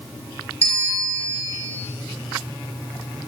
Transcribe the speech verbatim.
(no speech)